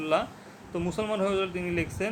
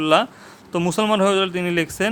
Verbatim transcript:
তো মুসলমান হয়ে গেলে তিনি লিখছেন